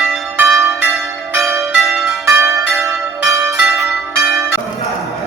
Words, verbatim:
(no speech)